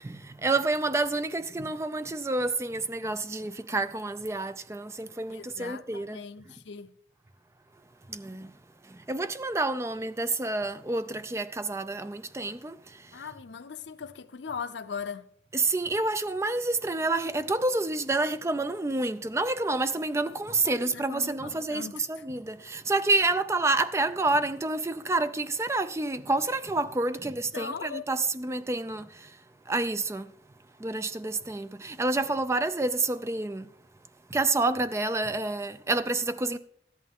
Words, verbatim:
Ela foi uma das únicas que não romantizou, assim, esse negócio de ficar com asiática. Ela sempre foi muito certeira. Exatamente. É. Eu vou te mandar o nome dessa outra que é casada há muito tempo. Ah, me manda sim, que eu fiquei curiosa agora. Sim, eu acho o mais estranho. Ela é todos os vídeos dela reclamando muito. Não reclamando, mas também dando conselhos pra você não fazer isso com a sua vida. Só que ela tá lá até agora. Então eu fico, cara, que que será que. Qual será que é o acordo que eles têm pra ele estar se submetendo a isso durante todo esse tempo? Ela já falou várias vezes sobre que a sogra dela, é, ela precisa cozinhar